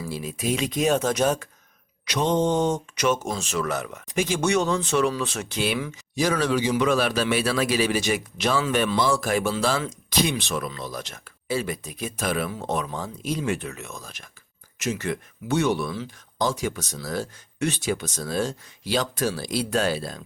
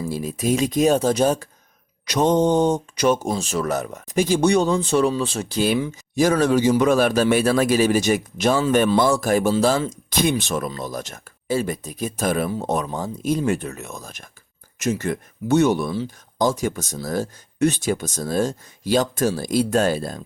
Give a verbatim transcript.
kendini tehlikeye atacak çok çok unsurlar var. Peki bu yolun sorumlusu kim? Yarın öbür gün buralarda meydana gelebilecek can ve mal kaybından kim sorumlu olacak? Elbette ki Tarım, Orman, İl Müdürlüğü olacak. Çünkü bu yolun altyapısını, üst yapısını yaptığını iddia eden